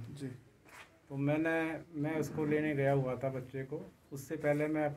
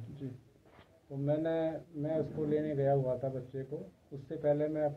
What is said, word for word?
जी, तो मैंने मैं उसको लेने गया हुआ था बच्चे को। उससे पहले मैं